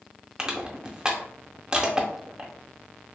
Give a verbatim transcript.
(no speech)